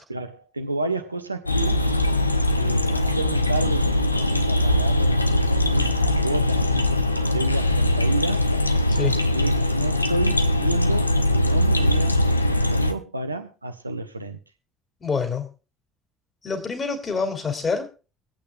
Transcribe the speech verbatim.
Claro, tengo varias cosas que hacer un cargo de la contabilidad. Sí. No estoy viendo dónde voy a hacerlo para hacerle frente. Bueno, lo primero que vamos a hacer